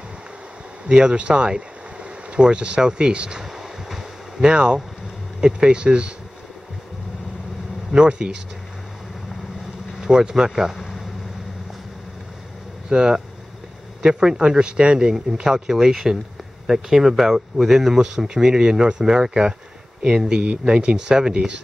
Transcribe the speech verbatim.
the other side, towards the southeast. Now it faces northeast, towards Mecca. The different understanding and calculation that came about within the Muslim community in North America in the nineteen seventies